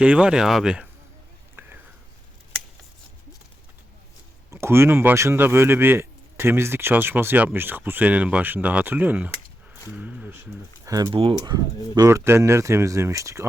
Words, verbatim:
Şey var ya abi. Kuyunun başında böyle bir temizlik çalışması yapmıştık bu senenin başında, hatırlıyor musun? He, bu evet. Böğürtlenleri temizlemiştik.